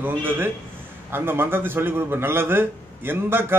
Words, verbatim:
வந்தது அந்த மந்திரத்தை சொல்லிக் கொடுப்ப நல்லது எந்த